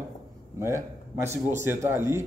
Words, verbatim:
não é? Mas se você está ali,